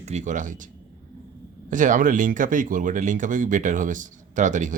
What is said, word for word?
বিক্রি করা হয়েছে। আচ্ছা, আমরা লিঙ্ক আপেই করবো, এটা লিঙ্ক আপে বেটার হবে, তাড়াতাড়ি হয়ে